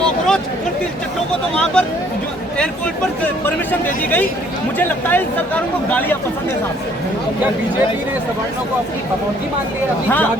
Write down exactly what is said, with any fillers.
रोज तीन चक्रों को तो वहाँ पर एयरपोर्ट पर परमिशन दे दी गई। मुझे लगता है इन सरकारों को गालियाँ पसंद है साहब। क्या बीजेपी ने सवर्णों को अपनी कटौती मान ली है? हाँ,